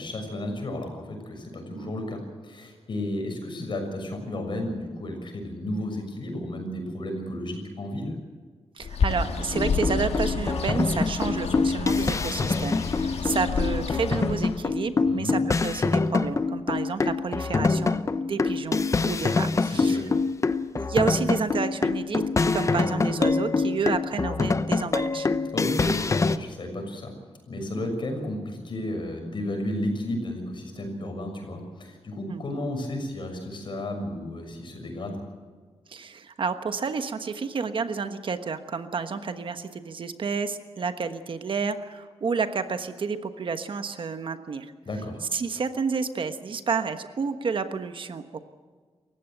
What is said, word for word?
chasse la nature, alors qu'en fait que c'est pas toujours le cas. Et est-ce que ces adaptations urbaines, du coup, elles créent de nouveaux équilibres ou même des problèmes écologiques en ville? Alors, c'est vrai que les adaptations urbaines, ça change le fonctionnement des écosystèmes. Ça peut créer de nouveaux équilibres, mais ça peut créer aussi des problèmes, comme par exemple la prolifération des pigeons ou des rats. Il y a aussi des interactions inédites, comme par exemple des oiseaux qui, eux, apprennent à ouvrir des emballages. Oui, je savais pas tout ça. Mais ça doit être quand même compliqué euh, d'évaluer l'équilibre d'un écosystème urbain, tu vois. Du coup, Mm. comment on sait s'il reste stable ou euh, s'il se dégrade? Alors pour ça, les scientifiques ils regardent des indicateurs comme par exemple la diversité des espèces, la qualité de l'air ou la capacité des populations à se maintenir. D'accord. Si certaines espèces disparaissent ou que la pollution